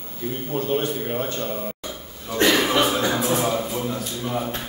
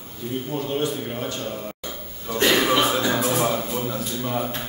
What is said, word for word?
Ti uvijek možeš dovesti igrača. Dok se jedna doba kod nas ima